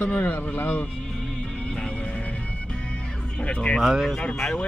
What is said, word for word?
Son arreglados. Nah, güey. Es que es normal, güey.